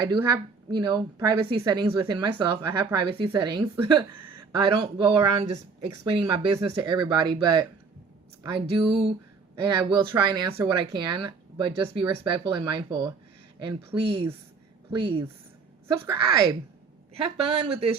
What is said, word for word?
I do have, you know, privacy settings within myself. I have privacy settings. I don't go around just explaining my business to everybody, but I do, and I will try and answer what I can, but just be respectful and mindful. And please, please subscribe. Have fun with this